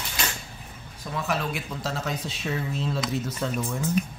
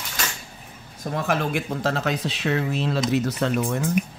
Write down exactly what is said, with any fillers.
So mga kalugit, punta na kayo sa Sherwin Ladrido Salon.